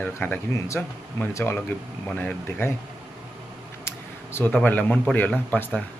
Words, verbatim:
खाँदाखेरि हुन्छ। मैले चाहिँ अलग्गै बनाएर देखाएँ। सो तपाईहरुलाई मन पर्यो होला पास्ता